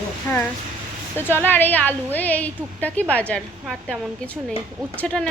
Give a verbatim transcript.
হ্যাঁ তো চলো। আর এই আলু এই টুকটাকি বাজার, আর তেমন কিছু নেই। উচ্ছেটা